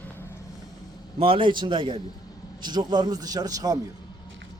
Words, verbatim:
Mahalle içinde geliyor. Çocuklarımız dışarı çıkamıyor.